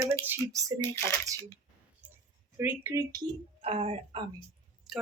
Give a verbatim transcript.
এবার চিপস এনে খাচ্ছি রিক রিকি আর আমি।